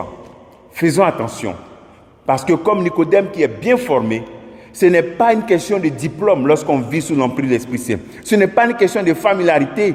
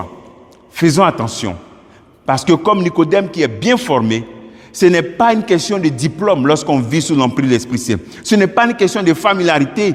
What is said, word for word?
Faisons attention. Parce que comme Nicodème qui est bien formé, ce n'est pas une question de diplôme lorsqu'on vit sous l'emprise de l'Esprit Saint. Ce n'est pas une question de familiarité